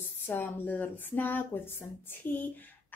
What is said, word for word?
some little snack with some tea.